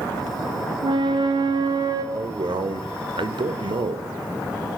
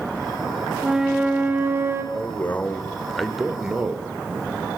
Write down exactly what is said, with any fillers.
Oh, well, I don't know.